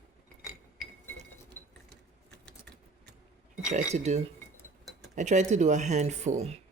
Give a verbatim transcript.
I try to do I try to do a handful.